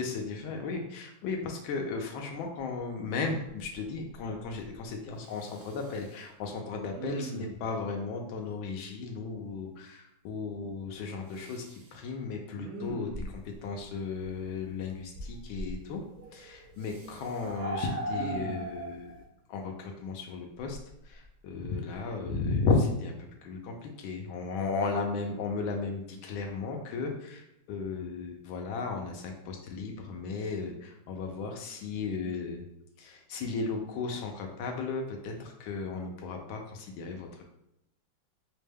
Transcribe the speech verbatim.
c'est différent, oui. Oui, parce que, heu, franchement, quand même, je te dis, quand quand j'étais quand c'était en en centre d'appel. En centre d'appel, ce n'est Mmh. pas vraiment ton origine ou ou ce genre de choses qui priment, mais plutôt tes Mmh. compétences, heu, linguistiques et tout. Mais quand j'étais, heu, en recrutement sur le poste, heu, là, heu, c'était un peu plus compliqué. On on l'a même on me l'a même dit clairement que, heu, voilà, on a cinq postes libres, mais, heu, on va voir si, heu, si les locaux sont capables, peut-être qu'on ne pourra pas considérer votre